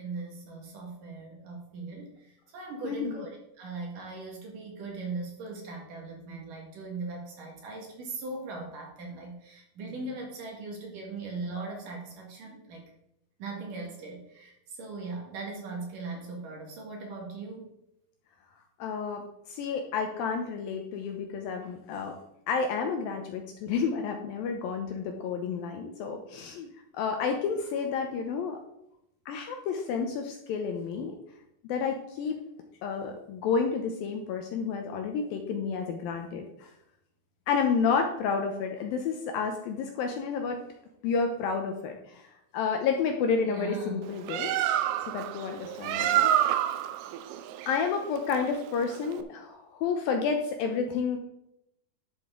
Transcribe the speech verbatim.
in this uh, software uh, field. So I'm good in Mm-hmm. coding. Uh, like I used to be good in this full stack development, like doing the websites. I used to be so proud back then. Like building a website used to give me a lot of satisfaction, like nothing else did. So yeah, that is one skill I'm so proud of. So what about you? Uh, see, I can't relate to you because I'm uh, I am a graduate student, but I've never gone through the coding line. So uh, I can say that you know I have this sense of skill in me that I keep uh, going to the same person who has already taken me as a granted, and I'm not proud of it. This is ask. This question is about pure proud of it. Uh, let me put it in a very Yeah. simple way so that you understand better. I am a po- kind of person who forgets everything